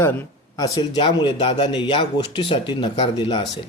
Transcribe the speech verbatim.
असेल ज्यामुळे दादाने या गोष्टीसाठी नकार दिला असेल।